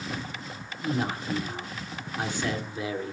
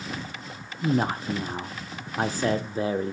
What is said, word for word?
"Not now," I said very